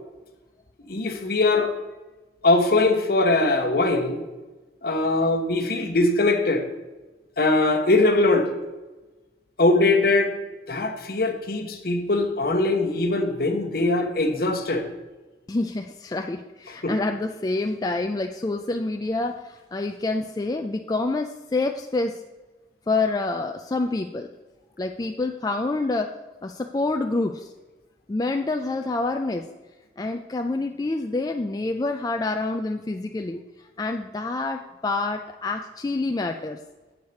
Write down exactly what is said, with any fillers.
If we are offline for a while, uh, we feel disconnected, uh, irrelevant, outdated. That fear keeps people online even when they are exhausted. Yes, right. And at the same time, like social media, uh, you can say become a safe space for uh, some people. Like people found uh, uh, support groups, mental health awareness, and communities they never had around them physically. And that part actually matters.